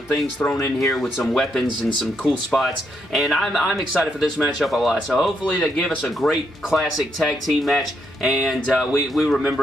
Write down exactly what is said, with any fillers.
things thrown in here with some weapons and some cool spots, and I'm, I'm excited for this matchup a lot. So hopefully they give us a great classic tag team match, and uh, we, we remember